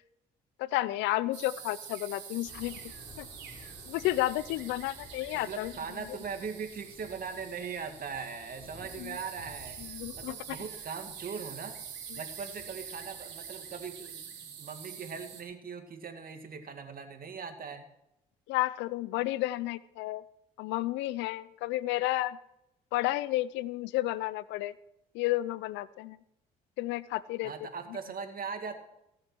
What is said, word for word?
पता नहीं आलू चोखा अच्छा बनाती हूँ शायद। मुझे ज़्यादा चीज़ बनाना नहीं आता, मतलब मैं खाना बना तुम्हें अभी भी ठीक से बनाने नहीं आता है, समझ में आ रहा है। मतलब बहुत काम चोर हो ना। बचपन से कभी खाना मतलब कभी मम्मी की हेल्प नहीं की हो किचन में, इसलिए खाना बनाने नहीं आता है। क्या करूं, बड़ी बहन एक है और मम्मी है, कभी मेरा पड़ा ही नहीं कि मुझे बनाना पड़े। ये दोनों बनाते हैं, फिर मैं खाती हाँ रहती तो अब थी। तो समझ में आ जा